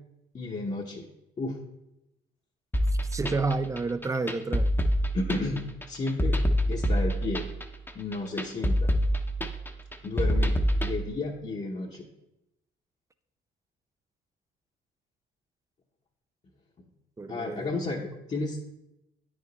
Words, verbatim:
y de noche. Uf. Ay, no, a ver, otra vez, otra vez. Siempre está de pie, no se sienta. Duerme de día y de noche. A ver, hagamos algo. Tienes